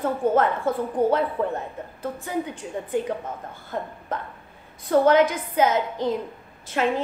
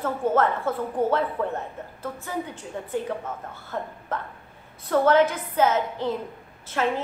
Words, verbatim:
从国外的或从国外回来的，都真的觉得这个报道很棒。So what I just said in Chinese